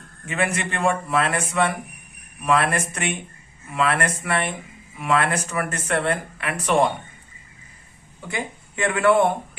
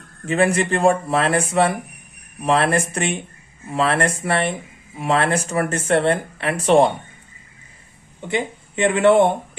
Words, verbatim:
given G pivot minus one, minus three, minus nine, minus twenty-seven and so on. Okay, here we know